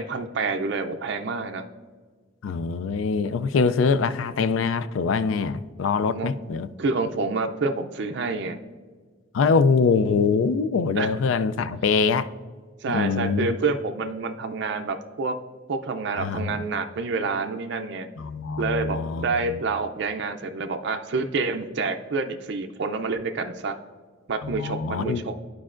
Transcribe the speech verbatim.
พันแปดอยู่เลยโอ้แพงมากนะเอ้ยโอคิวซื้อราคาเต็มเลยครับหรือว่าไงอ่ะรอลดไหมหรือคือของผมมาเพื่อนผมซื้อให้ไงเอ้ยโอ้โหเดี๋ยวเพื่อนสายเปย์อะใช่อืใช่คือเพื่มอนผมมันมันทำงานแบบพวกพวกทำงานแบบทำงานอ่าหนักไม่มีเวลานู่นนี่นั่นไงอ๋เลยบออกได้ลาออกย้ายงานเสร็จเลยบอกอ่ะซื้อเกมแจกเพื่อนอีกสี่คนแล้วมาเล่นด้วยกันซะมัดมือชกอ๋อนี่มัดมือชก